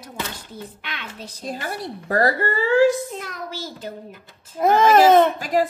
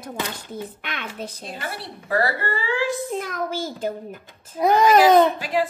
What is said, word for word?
to wash these bad dishes. Do you have any burgers? No, we do not. Oh, I guess, I guess